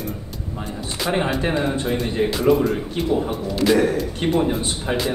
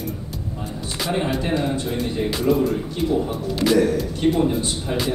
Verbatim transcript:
많이 하죠. 스파링 할 때는 저희는 이제 글러브를 끼고 하고 네. 기본 연습할 때는